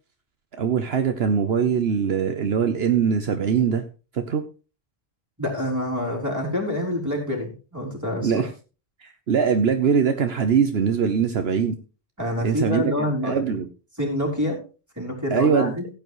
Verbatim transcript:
اول حاجه كان موبايل آه، اللي هو الان سبعين ده، فاكره؟ لا انا ما... انا كان من ايام البلاك بيري لو انت تعرف لا الصراحه. لا، البلاك بيري ده كان حديث بالنسبه للان سبعين. انا الان في بقى سبعين ده اللي هو كان النو... قبله. في النوكيا، في النوكيا اللي هو ايوه، العادي.